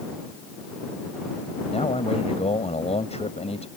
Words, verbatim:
Now I'm ready to go on a long trip anytime.